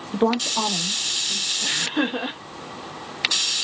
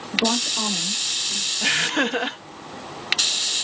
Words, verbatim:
Don't panic.